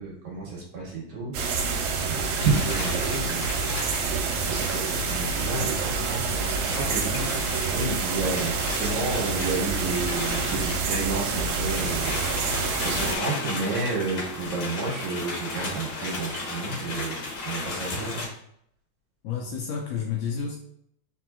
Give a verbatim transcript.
heu, comment ça se passe et tout. Et effectivement, sachant que lui, oui, il doit forcément, heu, il a eu des des expériences un peu, heu, différentes, mais heu, globalement, je j'ai bien compris donc limite, heu, je prenais pas ça à la légère. Ouais, c'est ça que je me disais aussi.